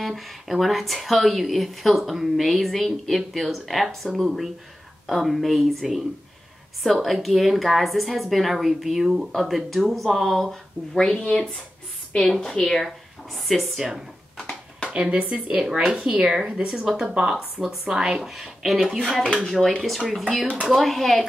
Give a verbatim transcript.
And when I tell you it feels amazing, it feels absolutely amazing. So again, guys, this has been a review of the Duval Radiant Spin Care System. And this is it right here. This is what the box looks like. And if you have enjoyed this review, go ahead,